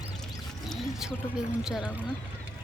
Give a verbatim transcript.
ছোট বেগুন চারাগুলো।